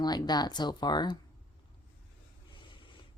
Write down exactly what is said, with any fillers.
like that so far.